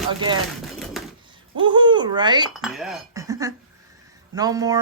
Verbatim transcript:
again. Woohoo, right? Yeah. No more